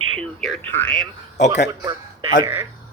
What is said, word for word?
to your time. Okay. What would work better? I-